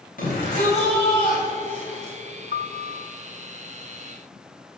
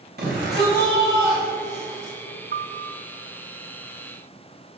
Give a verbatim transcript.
(no speech)